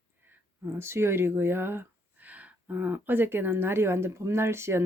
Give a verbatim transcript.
어, 수요일이고요. 어, 어저께는 날이 완전 봄 날씨였는데